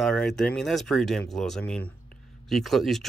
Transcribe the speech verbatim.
All right there. I mean, that's pretty damn close. I mean, he cl he's